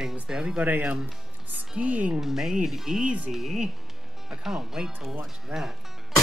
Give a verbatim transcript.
things there. We got a um, skiing made easy. I can't wait to watch that.